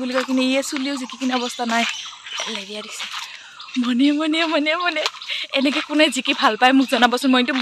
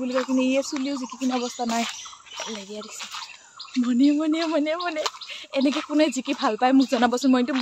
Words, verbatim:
বুলি কৈ কিনে ইয়ে চুলিও জিকি কিনে অৱস্থা নাই লেৰিয়া দিছে মনে মনে মনে মনে এনেকৈ কোনে জিকি ভাল পায় মোক জনাবচোন মই